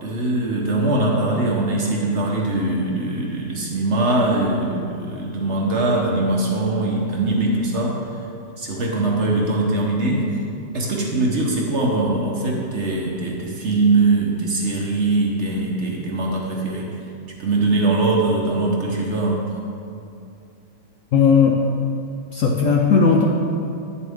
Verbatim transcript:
Euh, Dernièrement, on a parlé, on a essayé de parler de, de- de cinéma, euh, de manga, d'animation, et d'anime et tout ça. C'est vrai qu'on n'a pas eu le temps de terminer. Est-ce que tu peux me dire, c'est quoi en, en fait tes, tes- tes films, tes séries, tes, tes- tes mangas préférés? Tu peux me donner dans l'ordre, dans l'ordre que tu veux, hein. Bon, ça fait un peu longtemps